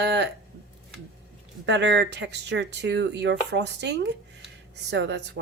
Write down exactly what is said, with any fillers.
a better texture to your frosting, so that's why